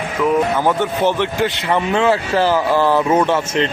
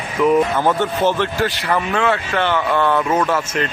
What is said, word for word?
তো আমাদের প্রজেক্টের সামনেও একটা রোড আছে।